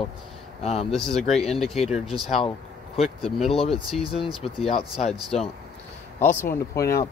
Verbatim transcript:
Um, this is a great indicator of just how quick the middle of it seasons, but the outsides don't. I also wanted to point out